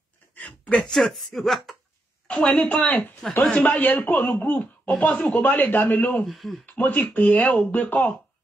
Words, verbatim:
Precious you are. Anytime. Don't you buy your call no group. Or possible go buy the dame alone. Moti pay or be call.